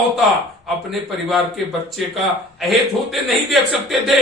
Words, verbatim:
होता, अपने परिवार के बच्चे का अहित होते नहीं देख सकते थे।